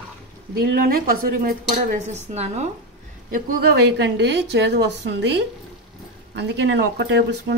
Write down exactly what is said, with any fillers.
దీనిలోనే కసూరి మేతి కూడా వేసేస్తున్నాను. ఎక్కువగా వేయకండి, చేదు వస్తుంది. అందుకే నేను ఒక టేబుల్ స్పూన్